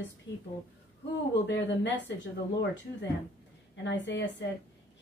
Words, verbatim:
This people, who will bear the message of the Lord to them? And Isaiah said,